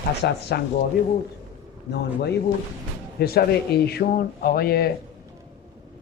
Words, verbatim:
حسد سنگابی بود، نانوایی بود. پسر ایشون آقای